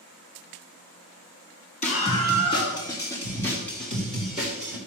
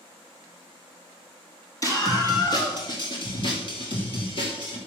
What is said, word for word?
(no speech)